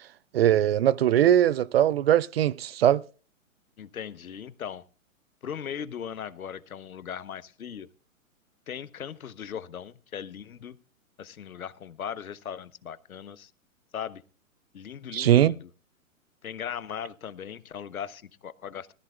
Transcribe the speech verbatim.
é, natureza, tal, lugares quentes, sabe? Entendi. Então, pro meio do ano agora, que é um lugar mais frio, tem Campos do Jordão, que é lindo, assim, um lugar com vários restaurantes bacanas, sabe? Lindo, lindo, Sim. lindo. Tem Gramado também, que é um lugar assim que com a com a